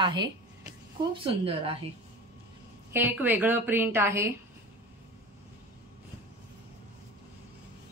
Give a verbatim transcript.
आहे, खूप सुंदर आहे। हे एक वेगळं प्रिंट आहे।